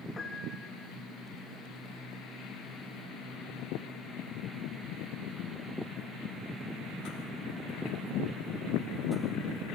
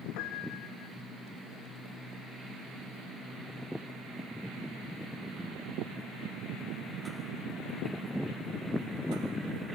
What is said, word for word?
(no speech)